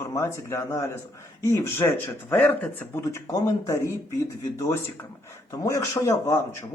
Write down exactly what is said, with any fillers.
інформації для аналізу. І вже четверте, це будуть коментарі під відосиками. Тому якщо я вам чому